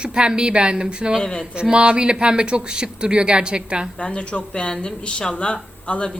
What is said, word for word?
Şu pembeyi beğendim. Şuna bak. Evet, Şu evet. maviyle pembe çok şık duruyor gerçekten. Ben de çok beğendim. İnşallah alabilirim.